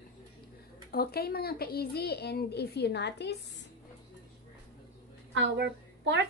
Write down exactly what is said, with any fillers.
Okay mga ka-easy, and if you notice, our pork